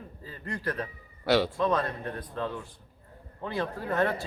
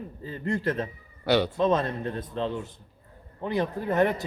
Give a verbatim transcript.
büyük dedem. Evet. Babaannemin dedesi daha doğrusu. Onun yaptığı bir hayrat